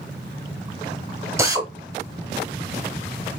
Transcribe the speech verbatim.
(no speech)